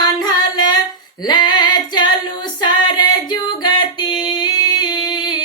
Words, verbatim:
कान्हा ले चलू सर जुगती